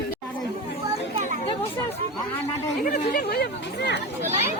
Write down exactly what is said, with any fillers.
বসে